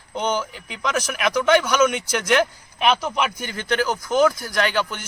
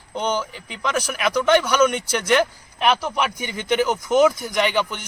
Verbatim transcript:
ও preparation এতটাই ভালো নিচ্ছে যে এত প্রার্থীর ভিতরে ও ফোর্থ জায়গা পজিশন